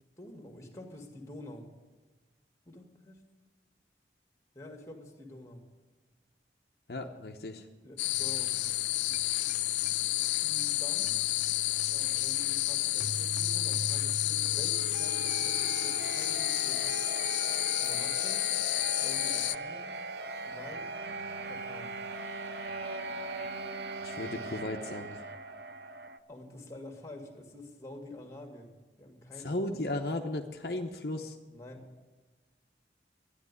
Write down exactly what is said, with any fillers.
Donau, ich glaube, es ist die Donau. Budapest? Ja, ich glaube, es ist die Donau. Ja, richtig. Let's go. Dann, wenn die fast wegfinden, dann kann ich nicht weg. Ich würde Kuwait sagen. Aber das ist leider falsch. Es ist Saudi-Arabien. Saudi-Arabien hat keinen Fluss. Nein.